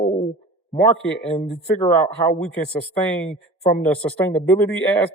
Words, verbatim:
whole market and figure out how we can sustain from the sustainability aspect.